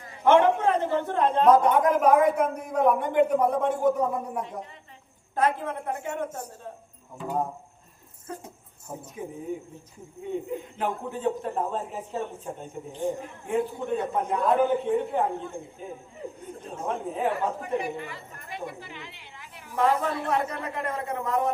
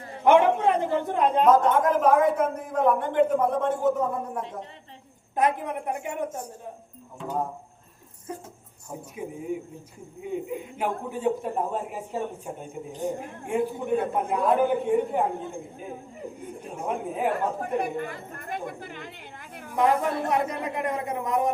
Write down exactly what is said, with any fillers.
అవునప్పుడు రాజా కొలుసు రాజా మా కాకలు బాగా అవుతుంది వాళ్ళు అన్నం పెడితే మళ్ళీ పడిపోతాం అన్నం తిన్నాక నాకు వాళ్ళ తలకాయలు వస్తుంది అమ్మా నవ్వుకుంటే చెప్తా నవ్వారి కాసుకెళ్ళ ముచ్చట అవుతుంది ఏడ్చుకుంటే చెప్పండి ఆడవాళ్ళకి ఏడుపే అంగీతే అవన్నీ బతుకుతాయి బాబా నువ్వు అరగంట కాడ ఎవరికైనా మారవాలి